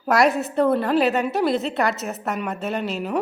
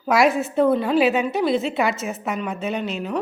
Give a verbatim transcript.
Voice ఇస్తూ ఉన్నాను. లేదంటే మ్యూజిక్ యాడ్ చేస్తాను మధ్యలో నేను.